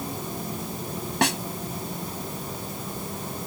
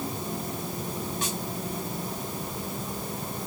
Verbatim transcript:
(no speech)